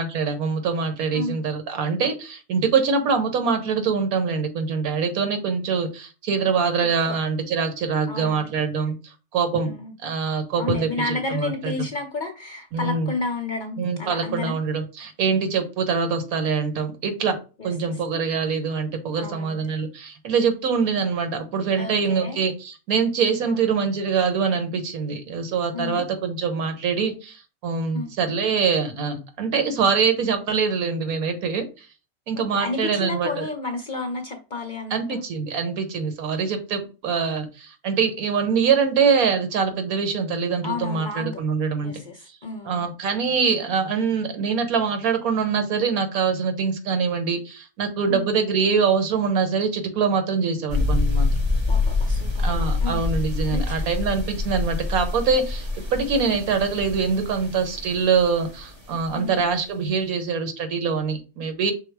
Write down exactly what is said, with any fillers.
మాట్లాడాము. అమ్మతో మాట్లాడేసిన హ్మ్. తర్వాత అంటే ఇంటికొచ్చినప్పుడు అమ్మతో మాట్లాడుతూ ఉంటాంలెండి. కొంచెం డ్యాడీతోనే కొంచెం చీదర-బాదరగా ఎక్కువ. అంటే చిరాకు చిరాకుగా అవును. మాట్లాడడం, కోపం హ్మ్. ఆహ్, కోపం అవునులే. మీ తెప్పించేటట్టు నాన్నగారు నిన్ను మాట్లాడడం. పిలిచినా కూడా హ్మ్. పలకకుండా ఉండడం. హ్మ్. అలా పలకకుండా అందరా? ఉండడం. ఏంటి చెప్పు తర్వాత వస్తాలే అంటాం. ఇట్లా యెస్. కొంచెం యెస్. పొగరుగా లేదు అంటే పొగరు అవునవునులే. సమాధానాలు ఇట్లా చెప్తూ ఉండేదనమాట. అప్పుడు ఫెల్ట్ ఓకే. అయింది. ఓకే. నేను చేసిన హ్మ్. తీరు మంచిది కాదు అని అనిపించింది. సో, ఆ హుహు. తర్వాత కొంచెం మాట్లాడి హ్మ్. హ్మ్. సర్లే ఆహ్, అంటే సారీ అయితే చెప్పలేదులెండి నేనైతే. ఇంకా ఓకే. అనిపిచ్చిందా మాట్లాడాననమాట. పోనీ మనసులో అన్నా చెప్పాలి అన్నట్టు? అనిపిచ్చింది. అనిపిచ్చింది. సారీ చెప్తే ఆహ్, అంటే ఈ ఒక ఇయర్ అంటే అది చాలా పెద్ద విషయం తల్లిదండ్రులతో అవునవును. లాంగ్. మాట్లాడకుండా ఉండడం అంటే. యెస్. యెస్. హ్మ్. ఆహ్, కానీ ఆహ్, అండ్ నేనట్లా మాట్లాడకుండా ఉన్నా సరే నాకు కావాల్సిన థింగ్స్ కానివ్వండి, నాకు హ్మ్. డబ్బు దగ్గర ఏ అవసరం ఉన్నా సరే చిటికలో మాత్రం చేసేవాళ్ళు పనులు మాత్రం. అబ్బబ్బా! ఆ! సూపర్. హ్మ్. అవును. నిజంగానే. ఆ నెక్స్ట్? టైంలో అనిపించిందనమాట. కాపోతే ఇప్పటికి నేనైతే అడగలేదు. ఎందుకంత స్టిల్ ఆహ్, అంత హుహు. ర్యాష్‌గా బిహేవ్ చేసాడు స్టడీలో అని. మేబీ